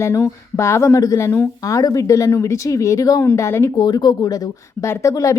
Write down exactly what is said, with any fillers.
లను బావమరుదులను ఆడుబిడ్డలను విడిచి వేరుగా ఉండాలని కోరుకోకూడదు. భర్తకు లభి